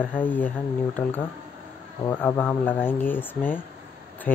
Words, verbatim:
है, ये है न्यूट्रल का। और अब हम लगाएंगे इसमें